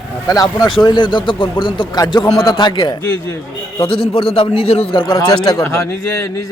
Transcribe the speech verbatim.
তাহলে আপনার শরীরে যতক্ষণ পর্যন্ত কার্যক্ষমতা থাকে ততদিন পর্যন্ত আপনি নিজে রোজগার করার চেষ্টা করবেন।